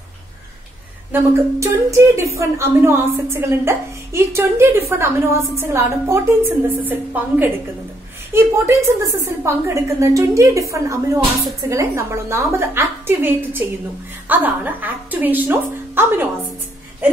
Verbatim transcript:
നമുക്ക് twenty different amino ആസിഡ്സുകളുണ്ട്. ഈ twenty different amino ആസിഡ്സുകളാണ് protein സിന്തസിസിൽ പങ്കെടുക്കുന്നത്. ഈ പ്രോട്ടീൻ സിന്തസിസിൽ പങ്കെടുക്കുന്ന ട്വന്റി ഡിഫറെന്റ് അമിനോ ആസിഡ്സുകളെ നമ്മൾ ഒന്നാമത് ആക്ടിവേറ്റ് ചെയ്യുന്നു. അതാണ് ആക്ടിവേഷൻ ഓഫ് അമിനോ ആസിഡ്സ്.